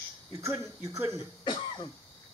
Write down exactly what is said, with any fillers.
You couldn't, you couldn't